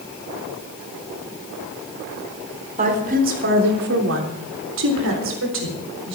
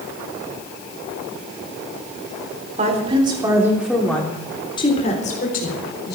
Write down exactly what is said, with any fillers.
Five pence farthing for one, two pence for two.